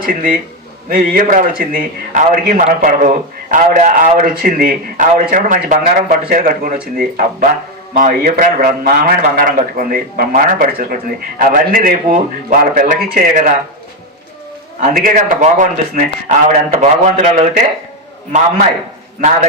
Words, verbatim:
వచ్చింది, మీ వియ్యపురాలు వచ్చింది, ఆవిడకి మనం పడదు, ఆవిడ ఆవిడ వచ్చింది, ఆవిడ వచ్చినప్పుడు మంచి బంగారం పట్టు చీర కట్టుకొని వచ్చింది. అబ్బా మా వియ్యపురాలు బ్రహ్మాండమైన బంగారం కట్టుకుంది, బ్రహ్మాండం పట్టు చీర కట్టుకుంది. అవన్నీ రేపు వాళ్ళ పిల్లకి ఇచ్చేయ కదా, అందుకే అంత భోగం అనిపిస్తుంది. ఆవిడ ఎంత భోగవంతురాలు అయితే మా అమ్మాయి నా